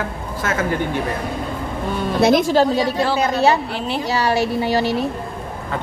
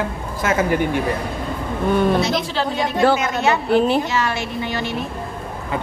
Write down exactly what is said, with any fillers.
saya akan jadiin dia. Hmm. Dan ini sudah menjadi kriteria ini ya Lady Nayon ini.